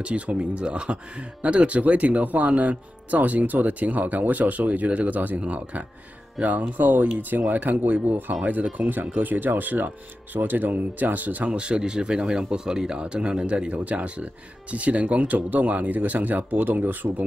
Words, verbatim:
记错名字啊。那这个指挥艇的话呢，造型做的挺好看，我小时候也觉得这个造型很好看。然后以前我还看过一部《好孩子的空想科学教室》啊，说这种驾驶舱的设计是非常非常不合理的啊，正常人在里头驾驶，机器人光走动啊，你这个上下波动就数公